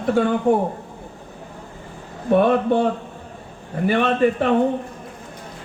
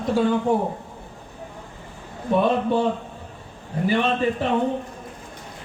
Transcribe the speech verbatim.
जनों को बहुत बहुत धन्यवाद देता हूँ।